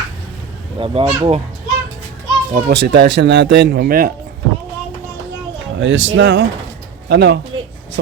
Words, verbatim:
Lababo. Tapos i-tiles na natin mamaya. Ayos na, oh. Ano?